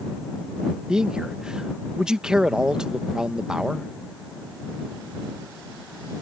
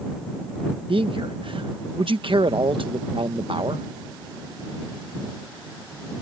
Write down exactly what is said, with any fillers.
being here. Would you care at all to look down the Bower?